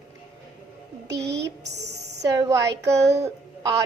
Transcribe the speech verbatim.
deep cervical